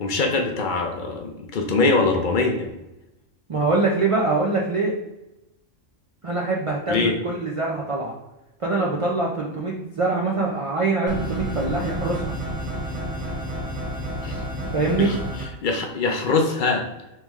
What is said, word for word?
ومشغل بتاع تلتمية ولا أربعمية. ما هقول لك ليه بقى، هقول لك ليه. انا احب اهتم بكل زرعه طالعه، فانا لو بطلع تلتمية زرعه مثلا اعين عليهم تلتمية فلاح يحرسها، فاهمني؟ يح... يحرسها